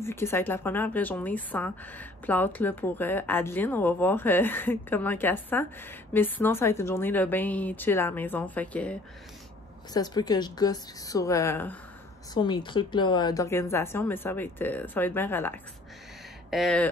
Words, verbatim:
Vu que ça va être la première vraie journée sans plâtre là, pour euh, Adeline, on va voir euh, comment qu'elle se sent. Mais sinon, ça va être une journée là, bien chill à la maison. Fait que ça se peut que je gosse sur, euh, sur mes trucs d'organisation, mais ça va être, euh, ça va être bien relax. Euh,